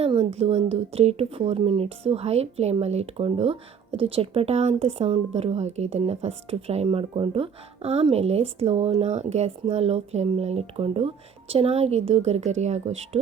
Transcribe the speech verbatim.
ಮೊದಲು ಒಂದು three to four minutes high ಫ್ಲೇಮಲ್ಲಿ ಇಟ್ಕೊಂಡು ಅದು ಚಟ್ಪಟ ಅಂತ ಸೌಂಡ್ ಬರೋ ಹಾಗೆ ಇದನ್ನು ಫಸ್ಟು ಫ್ರೈ ಮಾಡಿಕೊಂಡು ಆಮೇಲೆ ಸ್ಲೋನ ಗ್ಯಾಸ್ನ ಲೋ ಫ್ಲೇಮ್ನಲ್ಲಿ ಇಟ್ಕೊಂಡು ಚೆನ್ನಾಗಿದ್ದು ಗರ್ಗರಿ ಆಗೋಷ್ಟು